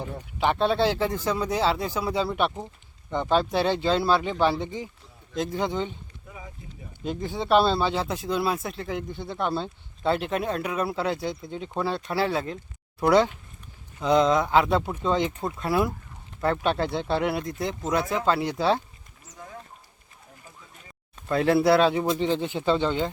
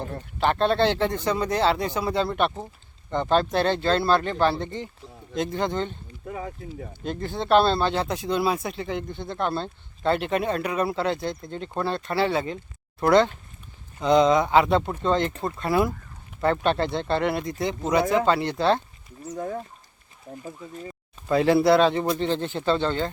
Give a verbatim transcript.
टाकायला काय एका दिवसामध्ये अर्ध्या दिवसामध्ये आम्ही टाकू. पाईप तयार आहे, जॉईंट मारले, बांधले की एक दिवसात होईल. एक दिवसाचं काम आहे. माझ्या हाताशी दोन माणसं असली का एक दिवसाचं काम आहे. काही ठिकाणी अंडरग्राऊंड करायचं आहे, त्याच्यासाठी खोना खाणायला लागेल. थोडं अर्धा फूट किंवा एक फूट खाणून पाईप टाकायचं आहे, कारण तिथे पुराचं पाणी येतं. पहिल्यांदा राजू बोलतो त्याच्या शेतावर जाऊया.